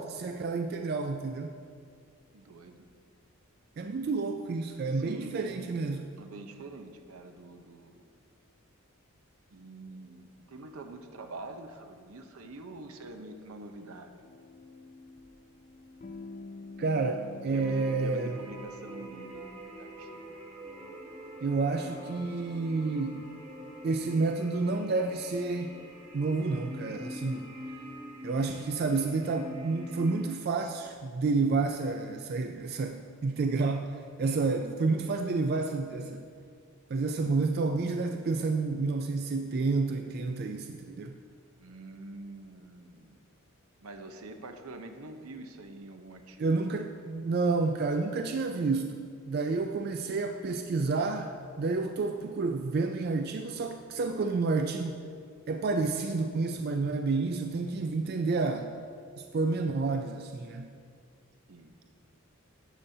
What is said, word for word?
ser aquela integral, entendeu? Doido. É muito louco isso, cara. É bem Sim, diferente mesmo. é bem diferente, cara, do, do... E tem muita, muito trabalho sobre isso aí, ou isso é meio que uma novidade? Cara, Em termos, em termos de é, publicação de, de artigo. eu acho que esse método não deve ser novo, não, cara. Assim, eu acho que, sabe, isso daí tá, mu- foi muito fácil derivar essa, essa, essa integral, essa, foi muito fácil derivar essa, essa, fazer essa mudança. Então, alguém já deve ter pensado em mil novecentos e setenta, oitenta, isso, entendeu? Hum, mas você particularmente não viu isso aí em algum Eu artigo? nunca, não, cara, eu nunca tinha visto. Daí eu comecei a pesquisar, daí eu tô procurando, vendo em artigo, só que sabe quando no artigo é parecido com isso, mas não é bem isso, eu tenho que entender a, os pormenores, assim, né? Sim.